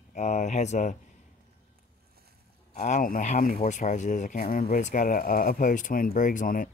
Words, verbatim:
Uh, has a, I don't know how many horsepower it is, I can't remember, but it's got a, a opposed twin Briggs on it.